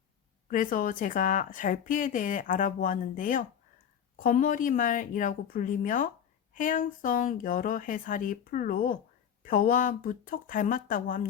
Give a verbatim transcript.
그래서 제가 잘피에 대해 알아보았는데요. 거머리말이라고 불리며 해양성 여러 해살이 풀로 벼와 무척 닮았다고 합니다.